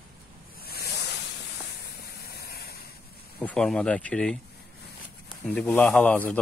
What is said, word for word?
Bu formada əkirik. İndi bunlar hal-hazırda